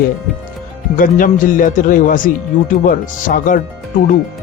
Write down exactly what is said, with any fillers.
गंजाम जिल्ह्यातील रहिवासी यूट्यूबर सागर टुडू